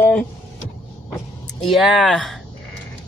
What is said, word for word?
Yeah.